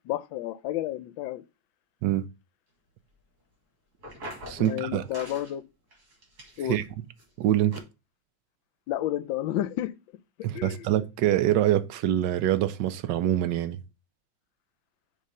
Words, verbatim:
بحر او حاجه، لا ممتعه قوي. مم. بس انت انت برضه قول. ايه؟ قول انت. لا قول انت والله. كنت اسالك ايه رايك في الرياضه في مصر عموما يعني.